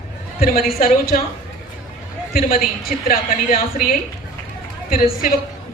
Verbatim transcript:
திருமதி சரோஜா, திருமதி சித்ரா கணித ஆசிரியை, திரு சிவ